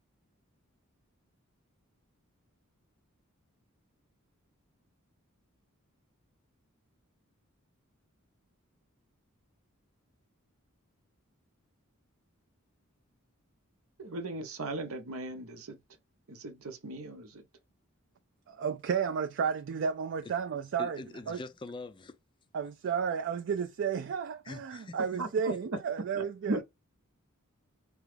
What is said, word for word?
Everything is silent at my end. Is it? Is it just me, or is it? Okay, I'm gonna try to do that one more time. I'm sorry. It, it, it's was, just the love. I'm sorry. I was gonna say. I was saying that was good.